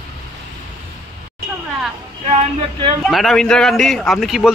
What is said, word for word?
madam Indira Gandhi, আপনি কি বলতে